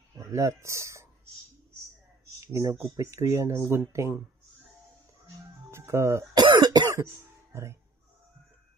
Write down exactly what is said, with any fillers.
Lots. Ginagupit ko yan ng gunting. Tsaka aray.